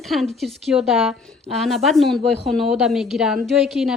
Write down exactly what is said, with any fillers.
خندی ترسکیو دا نباد نونبای خانواده میگیرن جایی که اینا